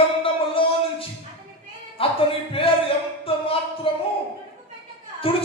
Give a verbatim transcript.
గ్రంథములో నుంచి అతని పేరు ఎంత మాత్రము